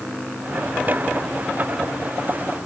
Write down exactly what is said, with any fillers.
(no speech)